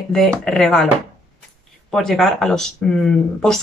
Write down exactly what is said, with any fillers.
de regalo por llegar a los mmm, por